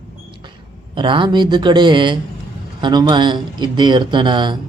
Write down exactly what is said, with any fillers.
ರಾಮ ಇದ್ದ ಕಡೆ ಹನುಮ ಇದ್ದೇ ಇರ್ತಾನ.